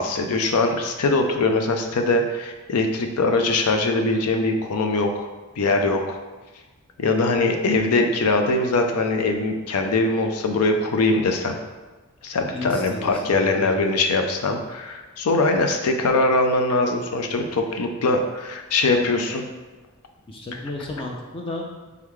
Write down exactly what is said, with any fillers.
bahsediyor. Şu an sitede oturuyorum. Mesela sitede elektrikli aracı şarj edebileceğim bir konum yok. Bir yer yok. Ya da hani evde kiradayım zaten, hani evim, kendi evim olsa buraya kurayım desem. Mesela bir tane Kesinlikle. park yerlerinden birini şey yapsam. Sonra aynen site kararı alman lazım. Sonuçta bir toplulukla şey yapıyorsun. Müstakil olsa mantıklı da